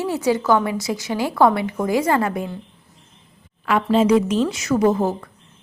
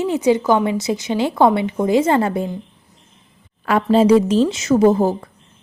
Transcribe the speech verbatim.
নিচের কমেন্ট সেকশনে কমেন্ট করে জানাবেন। আপনাদের দিন শুভ হোক।